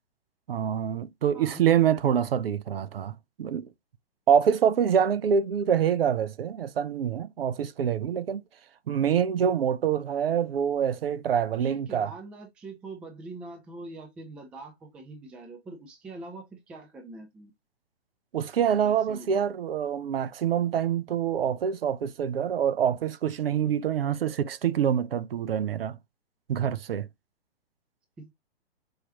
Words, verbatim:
अ, तो हाँ। इसलिए मैं थोड़ा सा देख रहा था। ऑफिस ऑफिस जाने के लिए भी रहेगा वैसे, ऐसा नहीं है ऑफिस के लिए भी, लेकिन मेन जो मोटो है वो ऐसे अरे ट्रैवलिंग का। केदारनाथ ट्रिप हो, बद्रीनाथ हो, या फिर लद्दाख हो, कहीं भी जा रहे हो, पर उसके अलावा फिर क्या करना है तुम्हें? उसके अलावा ऐसे बस बताओ। यार मैक्सिमम टाइम तो ऑफिस, ऑफिस से घर, और ऑफिस कुछ नहीं भी तो यहाँ से सिक्सटी किलोमीटर दूर है मेरा घर से।